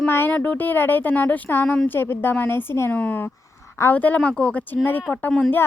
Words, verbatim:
మా ఆయన duty ready అవుతున్నాడు, స్నానం చేపిద్దాం అనేసి నేను అవతల మాకు ఒక చిన్నది కొట్టం ఉంది.